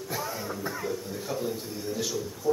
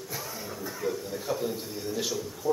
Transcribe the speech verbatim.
and, the, and the coupling to these initial core